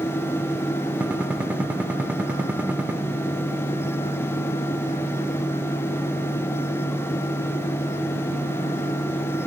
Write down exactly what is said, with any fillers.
(no speech)